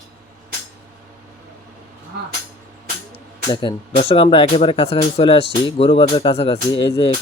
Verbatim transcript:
দেখেন দর্শক, আমরা একেবারে কাছাকাছি চলে আসছি, গরু বাজার কাছাকাছি। এই যে